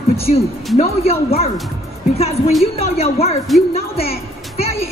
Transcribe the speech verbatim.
But you know your worth, because when you know your worth, you know that failure